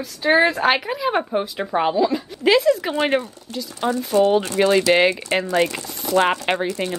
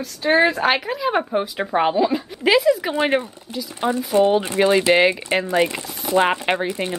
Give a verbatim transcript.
Posters, I kind of have a poster problem. This is going to just unfold really big and like slap everything in